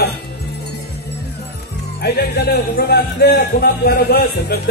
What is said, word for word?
Aydın Jalil, hurmatli qonaqlarimiz